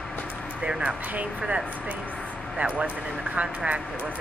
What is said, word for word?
They're not paying for that space. That wasn't in the contract. It wasn't